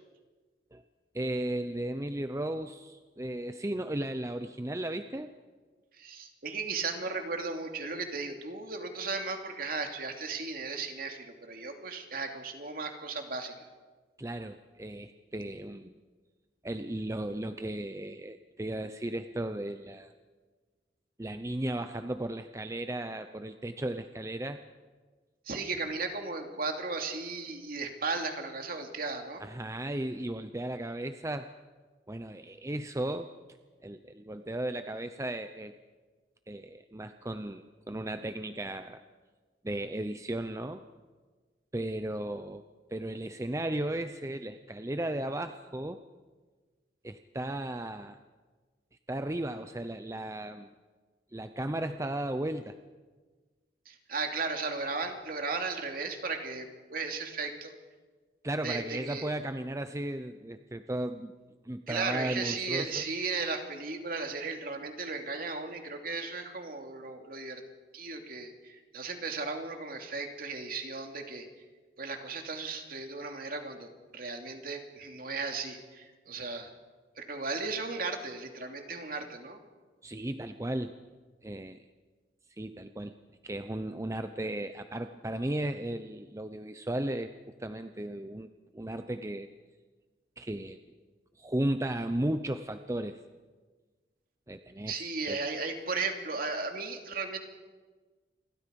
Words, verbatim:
El de Emily Rose, eh, sí, ¿no? La, la original, ¿la viste? Es que quizás no recuerdo mucho, es lo que te digo. Tú de pronto sabes más porque, ajá, estudiaste cine, eres cinéfilo, pero yo pues, ajá, consumo más cosas básicas. Claro, este, un- el- lo, lo que te iba a decir esto de la, la niña bajando por la escalera, por el techo de la escalera. Sí, que camina como en cuatro así y de espaldas con la cabeza volteada, ¿no? Ajá, y, y voltea la cabeza. Bueno, e- eso, el, el volteo de la cabeza es, es, eh, más con, con una técnica de edición, ¿no? Pero, pero el escenario ese, la escalera de abajo, está, está arriba, o sea, la, la, la cámara está dada vuelta. Ah, claro, o sea, lo graban, lo graban al revés para que, pues, ese efecto Claro, de, para que de ella pueda que, caminar así, este, todo claro, es trabada y que sí, el monstruoso. cine, las películas, las series realmente lo engañan a uno y creo que eso es como lo, lo divertido que le hace empezar a uno con efectos y edición de que pues las cosas están sucediendo de una manera cuando realmente no es así. O sea, pero igual eso es un arte, literalmente es un arte, ¿no? Sí, tal cual. Eh, sí, tal cual. Es que es un, un arte, aparte, para mí es el, lo audiovisual es justamente un, un arte que, que junta muchos factores. Eh, tenés, Sí, hay, te- hay, por ejemplo, a, a mí realmente